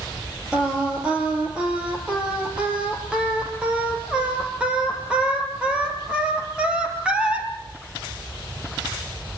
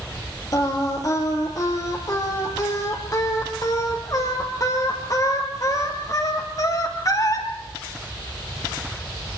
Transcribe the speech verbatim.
(no speech)